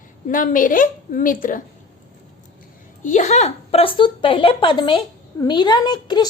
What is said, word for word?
न मेरे मित्र। यहाँ प्रस्तुत पहले पद में मीरा ने कृष्ण